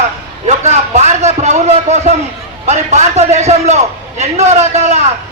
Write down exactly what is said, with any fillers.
యొక్క భారత ప్రభుత్వం కోసం మరి భారతదేశంలో ఎన్నో రకాల